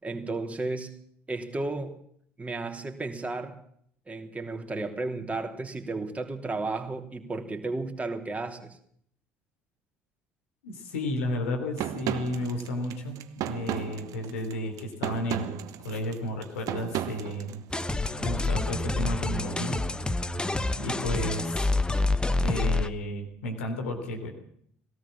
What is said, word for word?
Entonces, esto me hace pensar en que me gustaría preguntarte si te gusta tu trabajo y por qué te gusta lo que haces. Sí, la verdad pues sí me gusta mucho. Eh, pues, desde que estaba en el colegio, como recuerdas, eh, me gustaba todo este tema de comunicación. Y pues eh, me encanta porque pues,